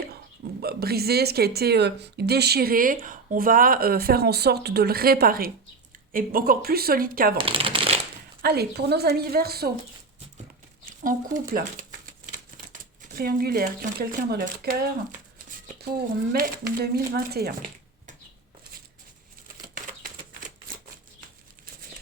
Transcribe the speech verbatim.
brisé, ce qui a été euh, déchiré, on va euh, faire en sorte de le réparer. Et encore plus solide qu'avant. Allez, pour nos amis Verseau, en couple, triangulaire, qui ont quelqu'un dans leur cœur, pour mai deux mille vingt et un.